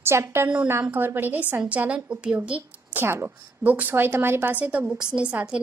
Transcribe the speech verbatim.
ચેપ્ટરનું નામ ખબર પડી ગઈ, સંચાલન ઉપયોગી ખ્યાલો. બુક્સ હોય તમારી પાસે તો બુક્સની સાથે